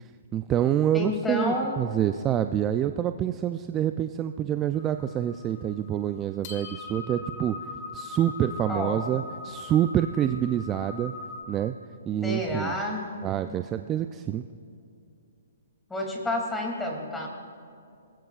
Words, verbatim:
Então eu não sei o que Então, fazer, sabe? Aí eu tava pensando se de repente você não podia me ajudar com essa receita aí de bolonhesa veg sua, que é tipo super famosa, ó, super credibilizada, né? E enfim. será? Ah, eu tenho certeza que sim. Vou te passar então, tá?